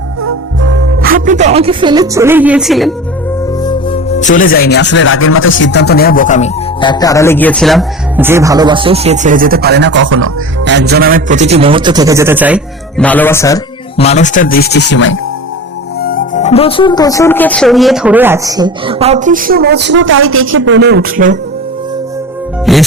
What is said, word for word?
আপনি তো আমাকে ফেলে চলে গিয়েছিলেন। চলে যাইনি, আসলে রাগের মাথায় সিদ্ধান্ত নেওয়া বোকামি। একটা আড়ালে গিয়েছিলাম, যে ভালোবাসে সে ছেড়ে যেতে পারে না কখনো। একজন আমি প্রতিটি মুহূর্তে থেকে যেতে চাই ভালোবাসার মানুষটার দৃষ্টি সীমায়। দুজন দুজনকে জড়িয়ে ধরে আছে, অদৃশ্য মজনু তাই দেখে বলে উঠল, এ